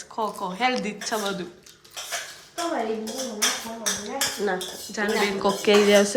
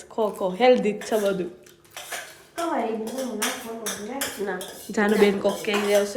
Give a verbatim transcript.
kho kho healthy જ છે બધું ના જાનુ બેન કોક કહી રહ્યા છે